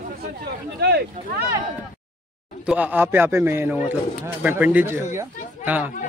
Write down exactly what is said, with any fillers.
तो आप यहाँ पे मेन हो मतलब पंडित जी? हाँ।